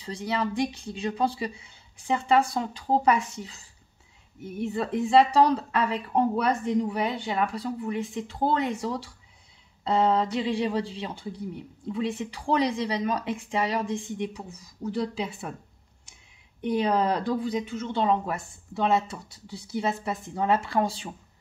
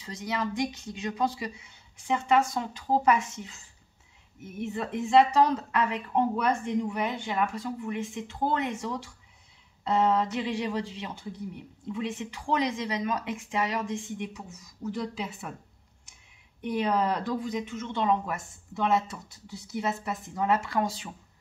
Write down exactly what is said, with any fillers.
Il y a un déclic. Je pense que certains sont trop passifs. Ils, ils attendent avec angoisse des nouvelles. J'ai l'impression que vous laissez trop les autres euh, diriger votre vie, entre guillemets. Vous laissez trop les événements extérieurs décider pour vous ou d'autres personnes. Et euh, donc, vous êtes toujours dans l'angoisse, dans l'attente de ce qui va se passer, dans l'appréhension.